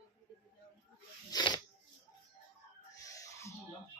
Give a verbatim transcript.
(no speech)